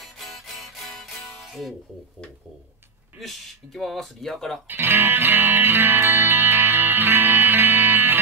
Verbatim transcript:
ほうほうほうほう。よし、いきます。リアから。